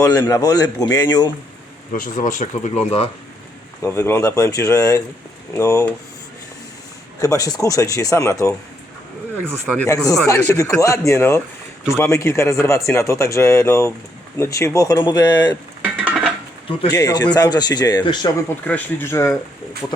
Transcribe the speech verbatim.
Wolnym, na wolnym płomieniu. Proszę zobaczyć, jak to wygląda. No wygląda, powiem Ci, że no chyba się skuszę dzisiaj sam na to. No, jak zostanie, to Jak zostanie, zostanie dokładnie, no. Tu... Już mamy kilka rezerwacji na to, także no, no dzisiaj w Włocho, no mówię, tu też dzieje się, cały czas się dzieje. Też chciałbym podkreślić, że